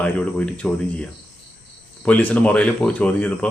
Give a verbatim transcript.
ഭാര്യയോട് പോയിട്ട് ചോദ്യം ചെയ്യാം. പോലീസിൻ്റെ മുറയിൽ പോയി ചോദ്യം ചെയ്തപ്പോൾ